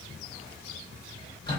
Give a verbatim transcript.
(no speech)